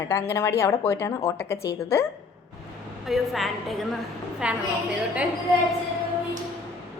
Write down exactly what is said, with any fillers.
കേട്ടോ. അംഗനവാടി അവിടെ പോയിട്ടാണ് ഓട്ടൊക്കെ ചെയ്തത്. അയ്യോ ഫാൻ ഇട്ടേക്കുന്ന ഫാൻ ഓഫ് ചെയ്തോട്ടെ.